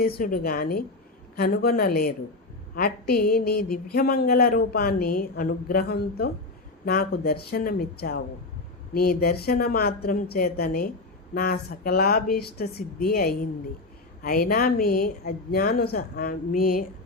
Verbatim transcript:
చేసుడు గాని కనుగొనలేరు. అట్టి నీ దివ్యమంగళ రూపాన్ని అనుగ్రహంతో నాకు దర్శనమిచ్చావు. నీ దర్శన మాత్రం చేతనే నా సకలాభీష్ట సిద్ధి అయింది. అయినా మీ అజ్ఞాను మీ